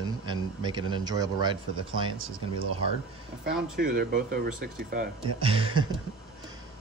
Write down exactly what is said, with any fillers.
and make it an enjoyable ride for the clients is going to be a little hard. I found two. They're both over sixty-five. Yeah.